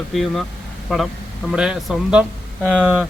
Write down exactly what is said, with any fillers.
ചെയ്യുന്ന പടം നമ്മുടെ സ്വന്തം